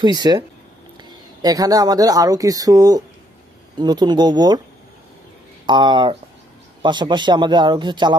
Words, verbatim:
হইছে। এখানে আমাদের আরো কিছু নতুন গোবর আর পাশাপাশি আমাদের আরো কিছু চালা